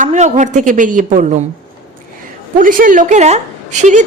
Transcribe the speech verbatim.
আমিও ঘর থেকে বেরিয়ে পড়লুম। পুলিশের লোকেরা সিঁড়ি